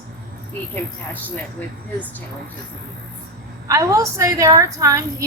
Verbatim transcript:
be compassionate with his challenges and needs. I will say there are times,